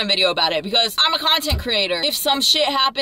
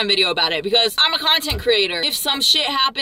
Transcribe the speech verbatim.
video about it because I'm a content creator. If some shit happens